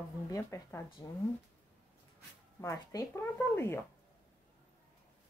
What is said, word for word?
Bem apertadinho. Mas tem planta ali, ó.